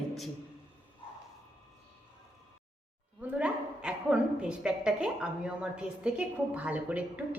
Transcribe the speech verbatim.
দিচ্ছি। বন্ধুরা, এখন ফেস প্যাকটাকে আমিও আমার ফেস থেকে খুব ভালো করে একটু